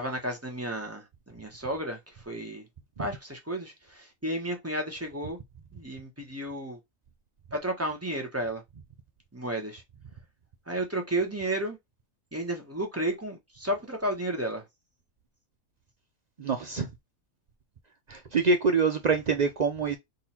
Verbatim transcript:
Tava na casa da minha, da minha sogra, que foi Páscoa, essas coisas, e aí minha cunhada chegou e me pediu pra trocar um dinheiro pra ela, moedas. Aí eu troquei o dinheiro e ainda lucrei com só pra trocar o dinheiro dela. Nossa. Fiquei curioso para entender como